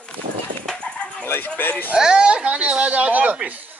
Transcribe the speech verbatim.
मलाई स्पेरिस ए खाने भए आज त